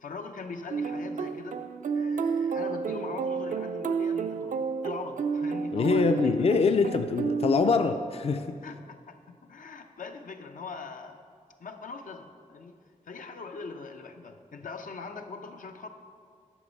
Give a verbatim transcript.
فالراجل كان بيسالني في حاجات زي كده، آه، انا بديله معلومات نظري لحد ما يقول لي يا ابني ده ايه العبط ده، فاهمني؟ ايه يا ابني، ايه ايه اللي انت بتقوله ده؟ طلعوه بره. فهي دي الفكره ان هو ما ملوش لازمه، فاهمني؟ فدي الحاجه الوحيده اللي اللي بحبها. انت اصلا عندك برضه مشروع تخرج؟